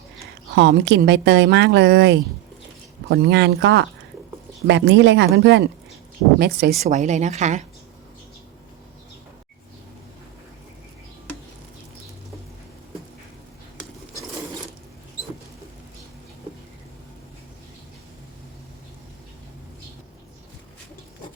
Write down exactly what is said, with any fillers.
หอมกลิ่นใบเตยมากเลยผลงานก็แบบนี้เลยค่ะเพื่อนๆเม็ดสวยๆเลยนะคะ